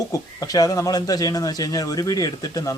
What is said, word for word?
പൂക്കും. പക്ഷെ അത് നമ്മൾ എന്താ ചെയ്യണമെന്ന് വെച്ച് കഴിഞ്ഞാൽ ഒരു പിടി എടുത്തിട്ട്